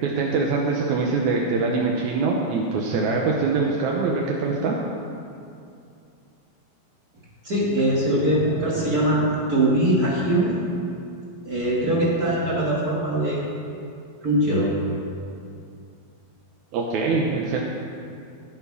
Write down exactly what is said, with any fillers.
Está interesante eso que me dices de- del anime chino y pues será cuestión de buscarlo y ver qué tal está. Sí, eh, si lo quieres buscar se llama To Be a Hero. Eh, creo que está en la plataforma de Crunchyroll. Ok, excelente.